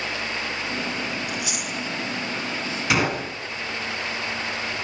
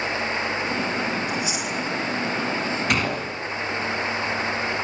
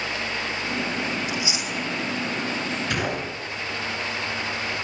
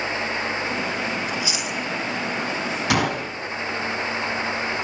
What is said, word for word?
(no speech)